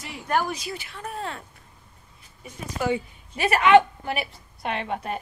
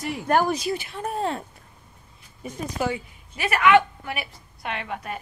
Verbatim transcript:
That was you. Turn up. This is for this. Oh, my nips. Sorry about that.